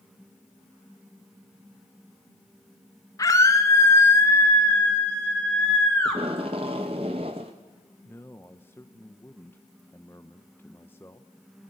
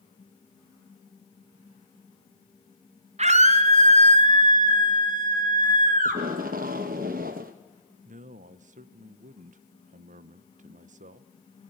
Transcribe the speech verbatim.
No, I certainly wouldn't, I murmured to myself.